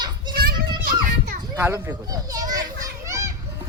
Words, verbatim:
घालून फेकू.